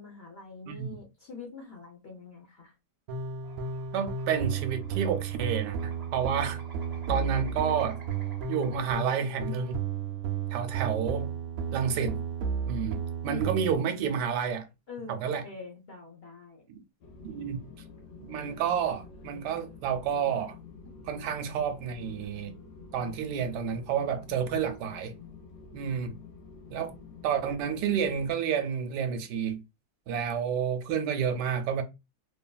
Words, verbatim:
มหาลัยนี่ชีวิตมหาลัยเป็นยังไงคะก็เป็นชีวิตที่โอเคนะเพราะว่าตอนนั้นก็อยู่มหาลัยแห่งหนึ่งแถวแถวรังสิตอืมมันก็มีอยู่ไม่กี่มหาลัยอ่ะเออแถวนั้นโอเคแหละเดาได้อืมมันก็มันก็เราก็ค่อนข้างชอบในตอนที่เรียนตอนนั้นเพราะว่าแบบเจอเพื่อนหลากหลายอืมแล้วตอนนั้นที่เรียนก็เรียนเรียนบัญชีแล้วเพื่อนก็เยอะมากก็แบบ